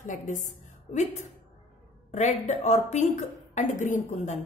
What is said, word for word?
like this with red or pink and green kundan.